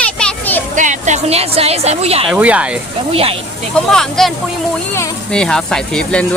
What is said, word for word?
แปดสิบแต่แต่คนนี้ใช้ใช้ผู้ใหญ่ใช้ผู้ใหญ่ใช้ผู้ใหญ่ผมหอมเกินปุยมุ้ยไงนี่ครับสายทิพย์เล่นด้วย